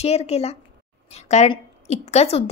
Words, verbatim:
share केला, कारण इतकंच उद्देश